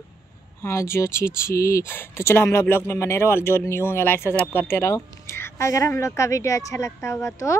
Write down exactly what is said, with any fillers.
हाँ जो छी छी। तो चलो हम लोग ब्लॉग में बने रहो और जो न्यू होंगे लाइक सब्सक्राइब करते रहो। अगर हम लोग का वीडियो अच्छा लगता होगा तो